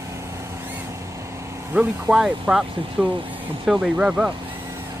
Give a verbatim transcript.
Really quiet props until until they rev up.